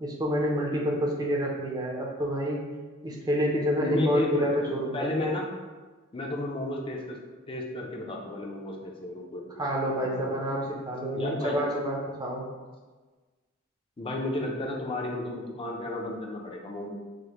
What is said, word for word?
इसको मैंने मल्टीपर्पज के लिए रख दिया है। अब तो भाई इस ठेले की जगह एक और ठेला मैं छोड़ूंगा। पहले मैं ना मैं तुम्हें मोमोज टेस्ट कर, टेस्ट करके बताता हूँ पहले मोमोज कैसे हैं, रुको एक मिनट। खा लो भाई साहब, आराम से खा लो, यार एकदम मैं चबा चबा के खाओ। भाई मुझे लगता है ना तुम्हारी मतलब दुकान पे आना बंद करना पड़ेगा। मोमो